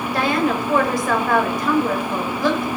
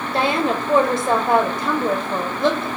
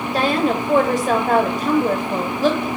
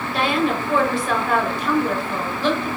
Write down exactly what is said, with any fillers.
Diana poured herself out a tumblerful, looked